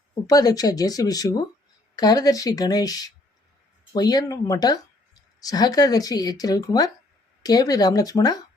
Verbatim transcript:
ಉಪಾಧ್ಯಕ್ಷ ಜೆಸಿಬಿ ಶಿವು, ಕಾರ್ಯದರ್ಶಿ ಗಣೇಶ್, ವೈಎನ್ ಮಠ, ಸಹ ಕಾರ್ಯದರ್ಶಿ H Ravikumar, K V Ramalakshmana,